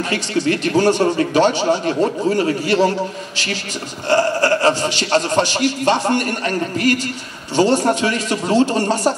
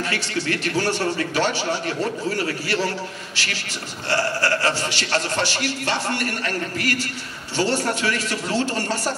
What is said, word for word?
Kriegsgebiet, die Bundesrepublik Deutschland, die rot-grüne Regierung, schiebt, äh, also verschiebt Waffen in ein Gebiet, wo es natürlich zu Blut und Massaker